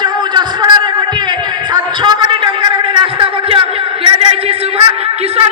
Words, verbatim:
ଦଶ ପଡ଼ାରେ ଗୋଟିଏ ଛଅ କୋଟି ଟଙ୍କାର ଗୋଟେ ରାସ୍ତା ମଧ୍ୟ ଦିଆଯାଇଛି। ଶୁଭ କିଶୋର